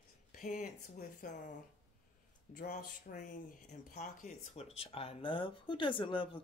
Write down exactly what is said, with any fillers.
pants with uh, drawstring and pockets, which I love. Who doesn't love a